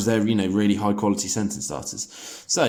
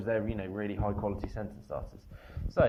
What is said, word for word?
They're, you know, really high quality sentence starters. So